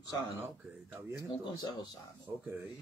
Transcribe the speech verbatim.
Sano. Ah, ok, está bien. Un entonces. Consejo sano. Ok.